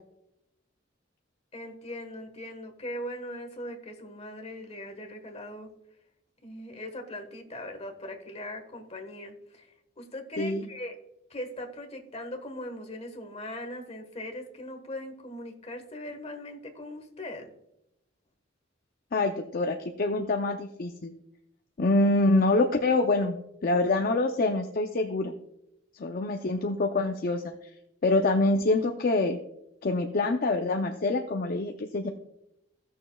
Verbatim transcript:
Entiendo, entiendo. Qué bueno eso de que su madre le haya regalado eh, esa plantita, ¿verdad? Para que le haga compañía. ¿Usted cree Sí, que, que está proyectando como emociones humanas en seres que no pueden comunicarse verbalmente con usted? ay, doctora, qué pregunta más difícil. Mm, no lo creo, bueno, la verdad no lo sé, no estoy segura. Solo me siento un poco ansiosa, pero también siento que, que mi planta, ¿verdad? Marcela, como le dije que se llama.